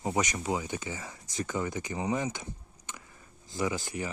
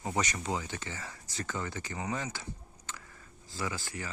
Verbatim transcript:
О, потім буває таке цікавий такий момент. Зараз я